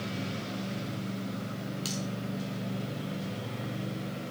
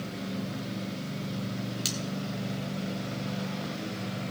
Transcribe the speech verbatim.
(no speech)